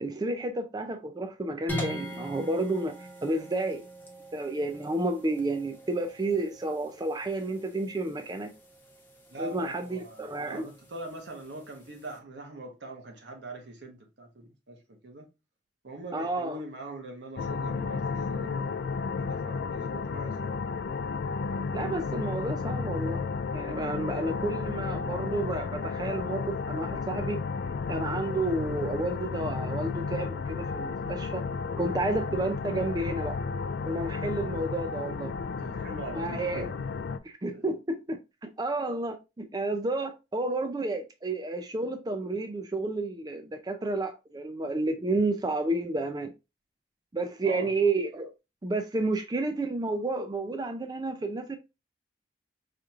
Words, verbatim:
سيب الحته بتاعتك وتروح في مكان تاني. ما هو برضه ما... طب ازاي؟ طب يعني هما بي... يعني بتبقى في صل- صلاحيه ان انت تمشي من مكانك لا لازم حد ي- طب انا كنت طالع مثلا اللي هو كان فيه زحمه زحمه وبتاع، ما كانش حد عارف يسد بتاع في المستشفى كده، فهم بيحتاجوني اه معاهم لان انا شغل في الشغل كده، فبيظبطوا معايا سوا. لا بس الموضوع صعب والله. يعني انا أنا كل ما برضه ب- بتخيل موقف. انا واحد صاحبي كان عنده والده ده والده تعب كده في المستشفى. كنت عايزك تبقى انت جنبي هنا بقى، كنا نحل الموضوع ده والله. هنحله على ما طول. يعني اه والله. يعني أصل هو هو برضه يعني شغل التمريض وشغل الدكاترة، لا الم- الاتنين صعبين بأمان. بس يعني اه ايه، بس مشكلة الموضوع موجودة عندنا هنا في الناس